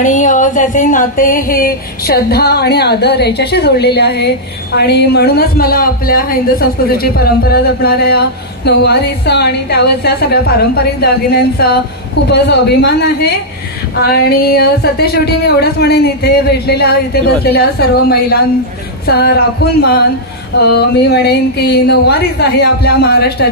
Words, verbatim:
आणि त्याचे नाते हे श्रद्धा आणि आदर याच्याशी जोडलेले आहे आणि म्हणूनच मला आपल्या हिंदू संस्कृतीची परंपरा जपणाऱ्या नऊवारीचा आणि त्यावरच्या सगळ्या पारंपरिक दागिन्यांचा खूपच अभिमान आहे. आणि सत्यशेवटी मी एवढंच म्हणेन, इथे भेटलेल्या इथे बसलेल्या सर्व महिलांचा राखून मान मी म्हणेन की नऊवारीच आहे आपल्या महाराष्ट्राची